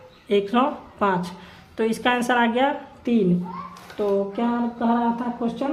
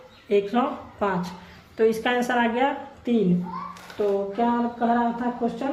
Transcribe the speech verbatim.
एक सौ पाँच। तो इसका आंसर आ गया तीन। तो क्या कह रहा था क्वेश्चन,